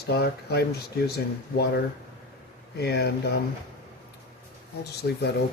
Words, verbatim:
stock. I'm just using water, and um, I'll just leave that open.